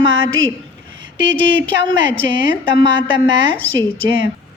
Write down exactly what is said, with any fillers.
မာတိတည်ကြည်ဖြောင့်မတ်ခြင်းတမာတမတ်ရှိခြင်း